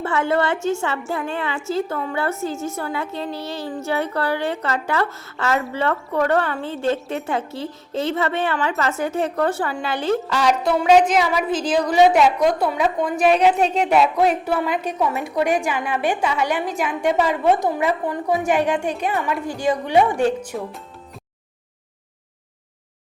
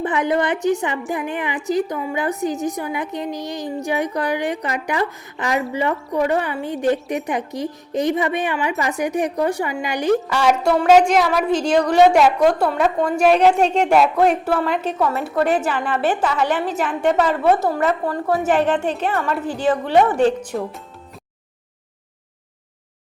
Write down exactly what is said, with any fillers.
ভালো আছি, সাবধানে আছি। তোমরাও সিজি সোনাকে নিয়ে এনজয় করে কাটাও আর ব্লগ করো, আমি দেখতে থাকি। এইভাবে আমার পাশে থেকো স্বর্ণালী। আর তোমরা যে আমার ভিডিওগুলো দেখো, তোমরা কোন জায়গা থেকে দেখো একটু আমাকে কমেন্ট করে জানাবে, তাহলে আমি জানতে পারবো তোমরা কোন কোন জায়গা থেকে আমার ভিডিওগুলো দেখছো।